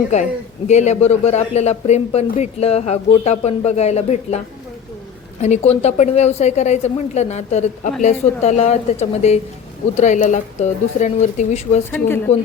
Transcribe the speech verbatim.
काय गेल्याबरोबर आपल्याला प्रेम पण भेटलं, हा गोटा पण बघायला भेटला. आणि कोणता पण व्यवसाय करायचं म्हटलं ना तर आपल्या स्वतःला त्याच्यामध्ये उतरायला लागतं. दुसऱ्यांवरती विश्वास ठेवून कोण